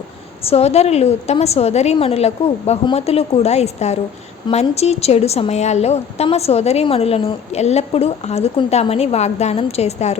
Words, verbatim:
సోదరులు తమ సోదరీమణులకు బహుమతులు కూడా ఇస్తారు. మంచి చెడు సమయాల్లో తమ సోదరీమణులను ఎల్లప్పుడూ ఆదుకుంటామని వాగ్దానం చేస్తారు.